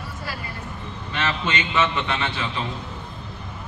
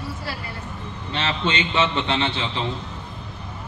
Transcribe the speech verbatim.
मैं आपको एक बात बताना चाहता हूँ,